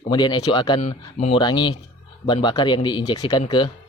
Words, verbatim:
Kemudian E C U akan mengurangi bahan bakar yang diinjeksikan ke